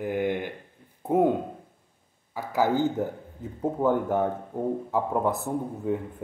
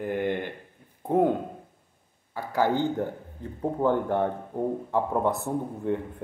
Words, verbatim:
é, com a caída de popularidade ou aprovação do governo